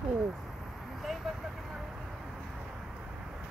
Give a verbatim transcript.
Oo.